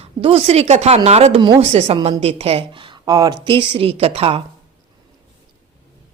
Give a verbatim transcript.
दूसरी कथा नारद मोह से संबंधित है और तीसरी कथा